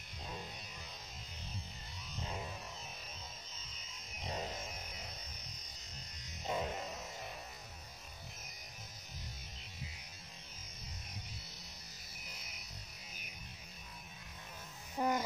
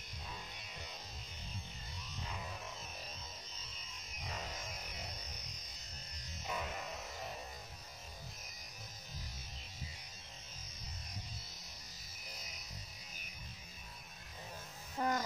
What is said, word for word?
Uh...